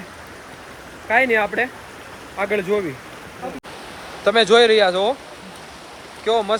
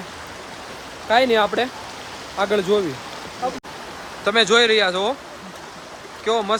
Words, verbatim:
કાંઈ નહીં, આપણે આગળ જોવી. તમે જોઈ રહ્યા છો કેવો મસ્ત